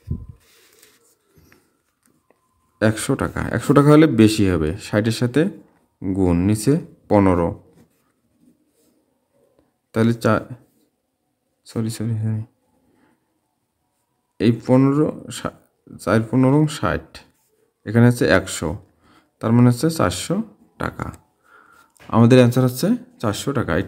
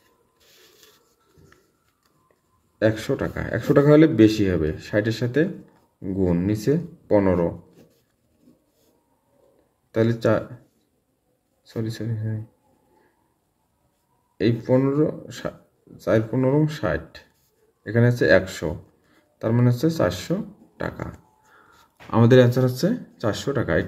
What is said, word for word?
একশো টাকা। একশো টাকা হলে বেশি হবে, ষাটের সাথে গুণ, নিচে পনেরো, তাহলে চা সরি সরি হ্যাঁ এই পনেরো চার পনেরো ষাট, এখানে হচ্ছে একশো, তার মানে হচ্ছে চারশো টাকা। আমাদের অ্যান্সার হচ্ছে চারশো টাকা।